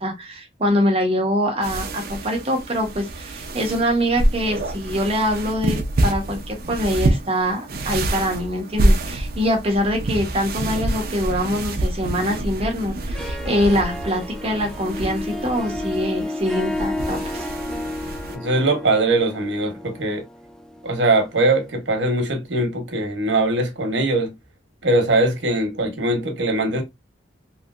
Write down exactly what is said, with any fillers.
cuando me la llevo a, a comprar y todo, pero pues es una amiga que si yo le hablo de para cualquier cosa, ella está ahí para mí, ¿me entiendes? Y a pesar de que tantos años o que duramos, no sé, semanas sin vernos, eh, la plática, la confianza y todo sigue, sigue intacta. Pues. Eso es lo padre de los amigos, porque, o sea, puede que pases mucho tiempo que no hables con ellos, pero sabes que en cualquier momento que le mandes